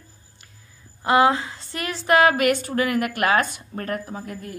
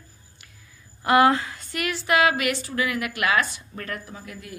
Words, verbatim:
Uh, she is the best student in the class. बेटा तुम्हाके